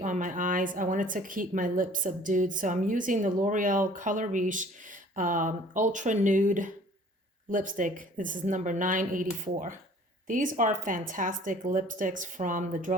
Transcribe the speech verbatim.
on my eyes. I wanted to keep my lips subdued. So I'm using the L'Oreal Color Riche um, Ultra Nude lipstick. This is number nine eighty-four. These are fantastic lipsticks from the drug